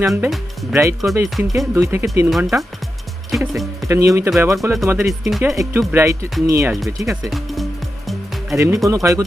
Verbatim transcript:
আনবে, ব্রাইট করবে স্কিনকে দুই থেকে তিন ঘন্টা, ঠিক আছে। এটা নিয়মিত ব্যবহার করলে তোমাদের স্কিনকে একটু ব্রাইট নিয়ে আসবে, ঠিক আছে। আর এমনি কোনো ক্ষয়ক্ষতি